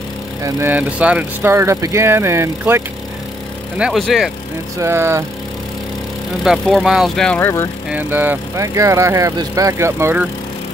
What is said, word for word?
and then decided to start it up again and click, and that was it. It's uh, about four miles downriver, and uh, thank God I have this backup motor